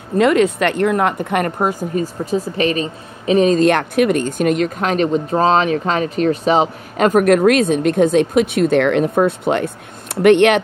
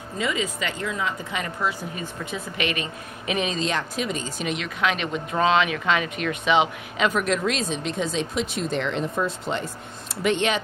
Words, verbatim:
Notice that you're not the kind of person who's participating in any of the activities. You know, you're kind of withdrawn, you're kind of to yourself, and for good reason, because they put you there in the first place. But yet,